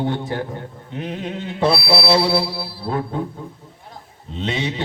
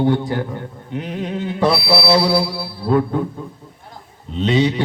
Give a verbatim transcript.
వచ్చారు తాతారావులో vote late